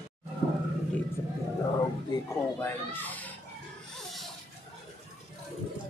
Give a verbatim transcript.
देख सकते हैं, देखो गाइस